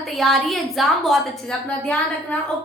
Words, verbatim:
तैयारी एग्जाम बहुत अच्छे से, अपना ध्यान रखना।